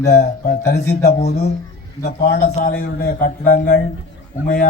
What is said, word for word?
இந்த தரிசித்த போது இந்த பாடசாலைகளுடைய கட்டடங்கள் உண்மையாக